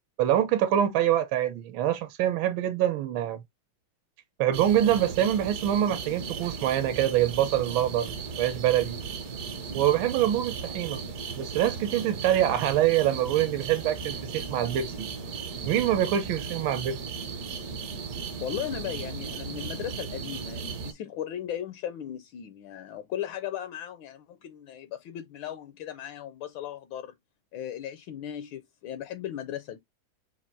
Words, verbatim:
والّا ممكن تاكلهم في أي وقت عادي؟ يعني أنا شخصيًا باحب جدًا باحبهم جدًا، بس دايمًا باحس إن هُم محتاجين طقوس معيّنة كده زي البصل الأخضر وعيش بلدي، وباحب جنبهم الطحينة، بس ناس كتير بتتريق عليّا لمّا باقول إني باحب آكل الفسيخ مع البيبسي، مين ما بياكلش فسيخ مع البيبسي؟ والله أنا بقى يعني أنا من المدرسة القديمة، يعني الفسيخ والرنجة يوم شم النسيم يعني، وكل حاجة بقى معاهم، يعني ممكن يبقى في بيض ملون كده معاهم، بصل أخضر، آه، العيش الناشف، يعني بحب المدرسة دي.